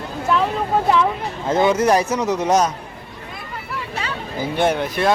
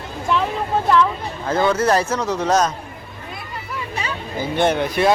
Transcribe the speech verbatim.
जाऊ नको जाऊ नको. अजून वरती जायचं नव्हतं तुला. एन्जॉय.